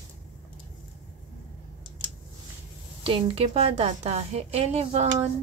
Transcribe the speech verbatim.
Ten के बाद आता है एलेवन।